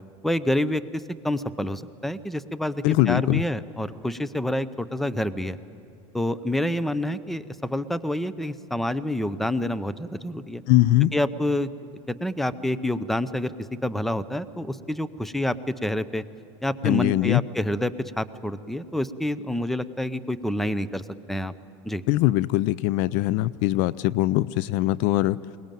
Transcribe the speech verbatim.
वो एक गरीब व्यक्ति से कम सफल हो सकता है कि जिसके पास देखिए बिल्कुल, प्यार भी बिल्कुल। है और खुशी से भरा एक छोटा-सा घर भी है। तो मेरा ये मानना है कि सफलता तो वही है कि समाज में योगदान देना बहुत ज़्यादा ज़रूरी है। हुँ, हुँ। क्योंकि आप कहते हैं ना कि आपके एक योगदान से अगर किसी का भला होता है, तो उसकी जो खुशी आपके चेहरे पे या आपके हाँ जी, मन हाँ पे या जी। आपके हृदय पे छाप छोड़ती है, तो इसकी मुझे लगता है कि कोई तुलना ही नहीं कर सकते हैं आप। जी। बिल्कुल, बिल्कुल। देखिए, मैं जो है ना आपकी इस बात से पूर्ण रूप से सहमत हूँ और